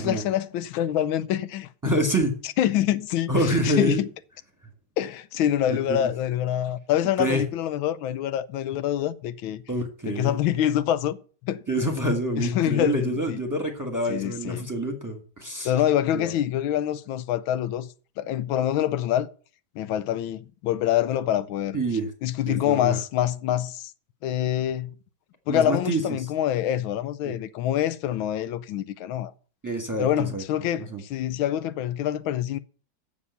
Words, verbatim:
la escena explícita totalmente. Sí. Sí, sí. Okay. Sí. Sí, no, no hay lugar a, no hay lugar a... Tal vez en una sí. película a lo mejor, no hay lugar a, no hay lugar a duda de que, okay. de que, esa, de que eso pasó. Que eso pasó, increíble. Yo, no, yo no recordaba sí, eso sí, en sí. absoluto. Pero no, igual creo que sí, creo que igual nos, nos falta a los dos, en, por lo menos en lo personal, me falta a mí volver a vérmelo para poder sí, discutir como más, más, más, eh, porque más hablamos matices. Mucho también como de eso, hablamos de, de cómo es, pero no de lo que significa, ¿no? Exacto, pero bueno, exacto, espero que, si, si algo te parece, ¿qué tal te parece si